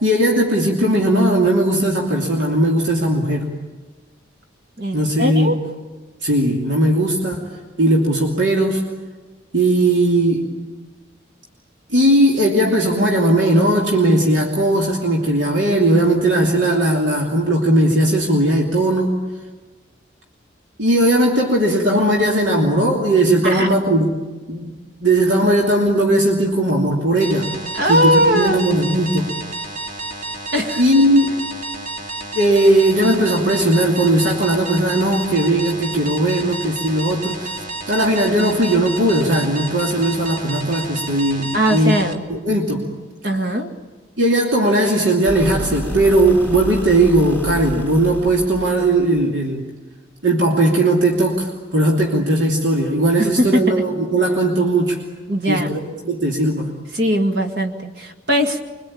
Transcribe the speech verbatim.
Y ella desde el principio me dijo, no, no me gusta esa persona, no me gusta esa mujer. No ¿En serio? sé, sí, no me gusta. Y le puso peros. Y, y ella empezó como a llamarme de noche y me decía cosas que me quería ver. Y obviamente a veces la, la- la- lo que me decía se subía de tono. Y obviamente pues de cierta forma ella se enamoró y de cierta forma pues, de cierta forma yo también logré sentir como amor por ella. Sentí como un Ah, enamoramiento. Y eh, ella me empezó a presionar por yo estar con la otra persona, no, que venga, que quiero verlo, que esto y lo otro. Pero al final yo no fui, yo no pude, o sea, yo no puedo hacerle eso a la persona con la que estoy ah, o en sea, este momento. ajá. Y ella tomó la decisión de alejarse, pero vuelvo y te digo, Karen, vos no puedes tomar el, el- el- el papel que no te toca. Por eso te conté esa historia. Igual esa historia no, no la cuento mucho. Y Ya, espero que te sirva. sí, bastante. Pues